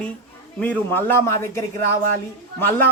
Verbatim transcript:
మీరు మళ్ళా మా దగ్గరికి రావాలి, మళ్ళా